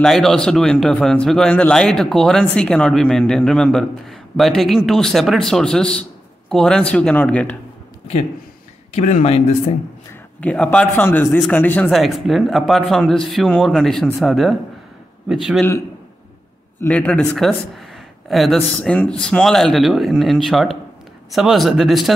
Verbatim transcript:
light also do interference, because in the light coherency cannot be maintained. Remember, by taking two separate sources, coherence you cannot get. Okay, keep it in mind, this thing. Okay, apart from this, these conditions I explained, apart from this, few more conditions are there which will later discuss. Uh, this in small I'll tell you in, in short. Suppose the distance